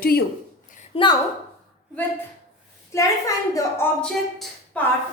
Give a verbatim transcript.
to you. Now, with clarifying the object part